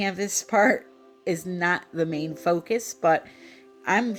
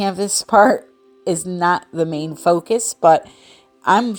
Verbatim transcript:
canvas part is not the main focus, but I'm